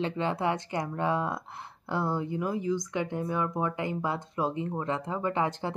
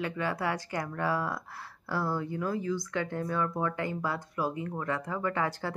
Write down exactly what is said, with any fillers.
लग रहा था आज कैमरा यू नो यूज़ करने में और बहुत टाइम बाद व्लॉगिंग हो रहा था, बट आज का